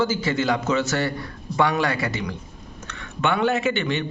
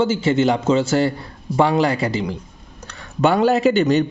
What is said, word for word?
সর্বাধিক খ্যাতি লাভ করেছে বাংলা একাডেমি। বাংলা একাডেমির